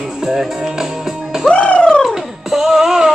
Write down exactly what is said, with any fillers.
सही